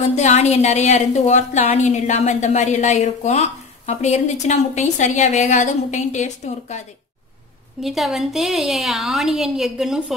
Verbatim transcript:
வந்து ஆனியன் நிறைய இருந்து ஓரத்தில் ஆனியன் இல்லாமல் இந்த மாதிரி எல்லாம் இருக்கும். அப்படி இருந்துச்சுன்னா முட்டையும் சரியாக வேகாது, முட்டையும் டேஸ்ட்டும் இருக்காது. இதை வந்து ஆனியன் எக்குன்னு